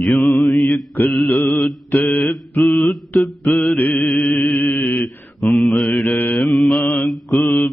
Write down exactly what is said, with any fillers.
यूं ये कलते पुत परे उमड़े माँ को